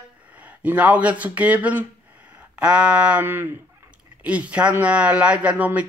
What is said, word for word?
in Auge zu geben. Ähm, ich kann äh, leider nur mit